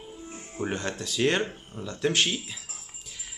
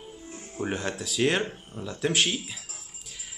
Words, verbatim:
كلها تسير ولا تمشي.